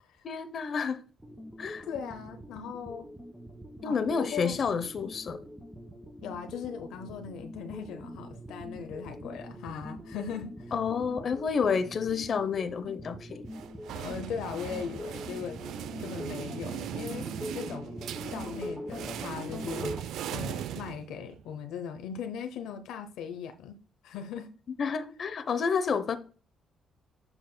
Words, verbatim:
天哪！对啊，然后你们没有学校的宿舍？有啊，就是我刚刚说的那个 international house， 但那个就太贵了，哈哈。哦，哎，我以为就是校内的会比较便宜。呃，对啊，我也以为，结果根本没有，因为这种校内的它就是卖给我们这种 international 大肥羊。哦，所以它是有分